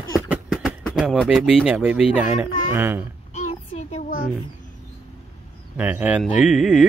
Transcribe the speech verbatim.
mà baby nè baby này nè. Answer the wolf. And